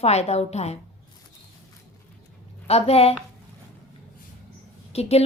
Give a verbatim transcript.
फ़ायदा उठाएं। अब है कि